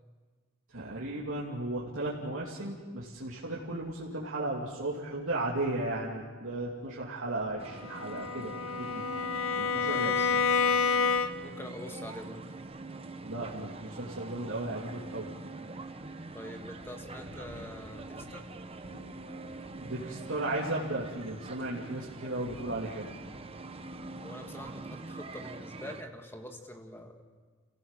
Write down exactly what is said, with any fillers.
تقريبا هو ثلاث مواسم، بس مش فاكر كل موسم كام حلقة، بس هو في الحدود العادية يعني، ده اتناشر حلقة عشرين حلقة كده في الحدود دي، من اتناشر ل عشرين. ممكن ابقى ابص عليه برضه. لا مسلسل جامد أوي، هيعجبك أوي. طيب انت سمعت ديكستر؟ ديكستر عايز ابدا فيه، سامع ان في ناس كتير قوي بتقول عليه كده. وانا بصراحه كنت حاطط خطه بالنسبه لي، انا خلصت